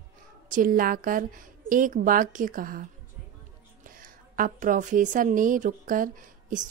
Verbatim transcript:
चिल्लाकर एक वाक्य कहा। अब प्रोफेसर ने रुककर